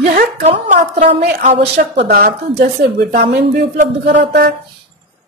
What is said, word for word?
यह कम मात्रा में आवश्यक पदार्थ जैसे विटामिन भी उपलब्ध कराता है।